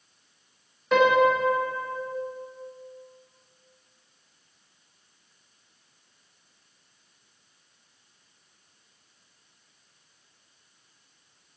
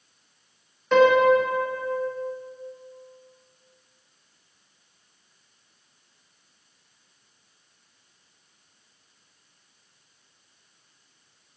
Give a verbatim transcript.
(no speech)